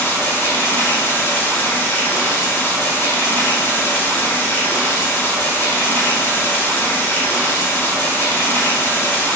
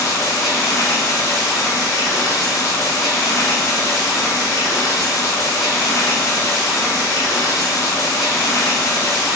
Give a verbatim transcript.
(no speech)